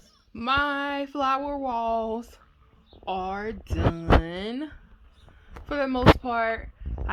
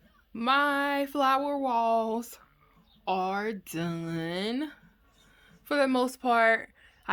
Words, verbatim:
My flower walls are done for the most part.